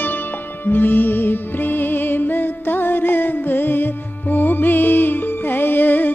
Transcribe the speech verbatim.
මේ ප්‍රේම තරංගය ඔබේ ඇය